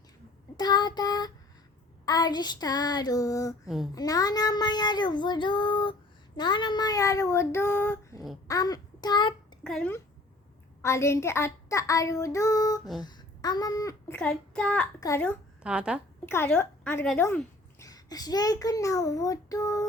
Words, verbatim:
తాత అరుస్తారు, నానమ్మ అరువదు, నానమ్మ అరువద్దు, తాత అదేంటి అత్త అరువదు, అమ్మమ్మ కత్త కరు తాత కరు అరగదు, శ్రీకు నవ్వుతూ